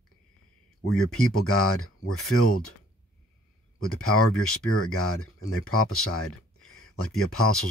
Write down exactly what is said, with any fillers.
were your people, God, were filled with the power of your Spirit, God, and they prophesied like the apostles